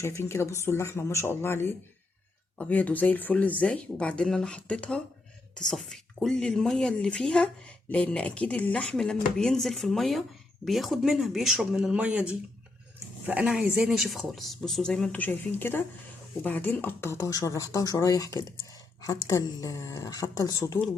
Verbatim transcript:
شايفين كده، بصوا اللحمه ما شاء الله عليه ابيض وزي الفل ازاي. وبعدين انا حطيتها تصفي كل الميه اللي فيها، لان اكيد اللحم لما بينزل في الميه بياخد منها، بيشرب من الميه دي، فانا عايزاه ناشف خالص. بصوا زي ما انتم شايفين كده. وبعدين قطعتها شرحتها شرايح كده، حتى حتى الصدور